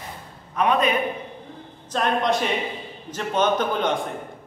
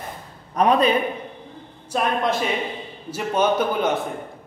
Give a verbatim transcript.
আমাদের চারপাশে যে পদার্থগুলো আছে